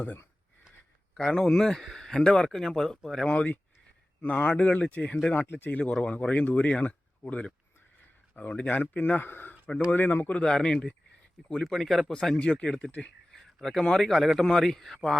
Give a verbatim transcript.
കാരണം ഒന്ന് എൻ്റെ വർക്ക് ഞാൻ പരമാവധി നാടുകളിൽ ചെയ് എൻ്റെ നാട്ടിൽ ചെയ്യൽ കുറവാണ്, കുറേ ദൂരെയാണ് കൂടുതലും. അതുകൊണ്ട് ഞാൻ പിന്നെ പണ്ട് മുതലേ നമുക്കൊരു ധാരണയുണ്ട് ഈ കൂലിപ്പണിക്കാരെ ഇപ്പോൾ സഞ്ചിയൊക്കെ എടുത്തിട്ട് അതൊക്കെ മാറി, കാലഘട്ടം മാറി. അപ്പോൾ